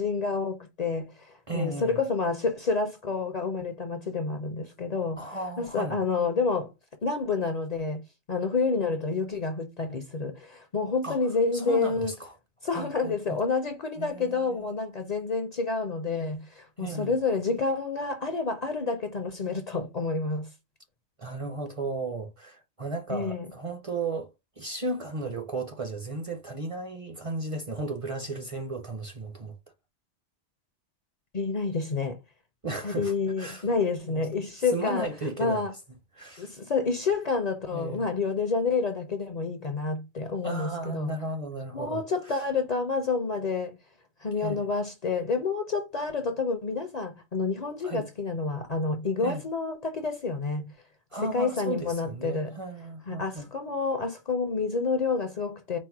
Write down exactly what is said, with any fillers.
人が多くて、えーそれこそ、まあ、シュ、シュラスコが生まれた町でもあるんですけど、はあ、さ、あはの、でも南部なので、あの冬になると雪が降ったりする。もう本当にあ、全そうなんです然、か。そうほうなんですよ。ほうほ同じ国う。だけど、もうなんか全然違うので、もうそれえええぞれ時間があればあるだけ楽しめると思います。なるほど。まあ、なんか、ええ本当一週間の旅行とかじゃ全然足りない感じですね。本当ブラジル全部を楽しもうと思った足りないですね。足ら。りないですね。一週住まな間、いといけないんでまあ、すね。そ一週間だと、まあ、リええオデジャネイロだけでもいいかなって思うんですけああー、など、るほど、なるほど。もうちょっとあるとアマゾンまで羽を伸ええばして、で、もうちょっとあると多分皆さん、あの日本人が好はい。きなのは、あのイグアスええの滝ですよね。世界遺ああ、そうで産にもなすよね。ってる。はいはいはいあそこも、あそこも水の量がすごくて、